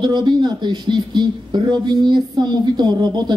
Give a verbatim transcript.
Odrobina tej śliwki robi niesamowitą robotę.